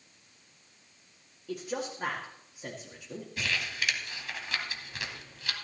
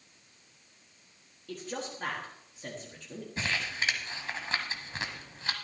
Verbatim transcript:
"It's just that," said Sir Richmond.